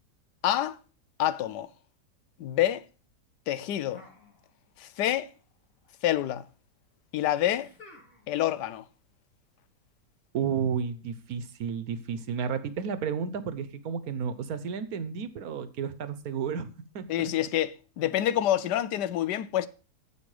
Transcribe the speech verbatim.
A, átomo. B, tejido. C, célula. Y la D, el órgano. Uy, difícil, difícil. ¿Me repites la pregunta? Porque es que como que no, o sea, sí la entendí, pero quiero estar seguro. Sí, sí, es que depende como, si no lo entiendes muy bien, pues